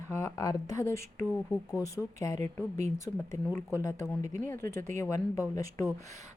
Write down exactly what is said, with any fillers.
ಅರ್ಧದಷ್ಟು ಹೂಕೋಸು, carrot, beans ಮತ್ತು ನೂಲ್ಕೋಲ ತೊಗೊಂಡಿದ್ದೀನಿ. ಅದ್ರ ಜೊತೆಗೆ ಒಂದು ಬೌಲಷ್ಟು